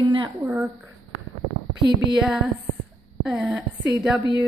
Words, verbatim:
Network, P B S, uh, C W.